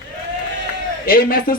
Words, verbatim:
এই মেসেজ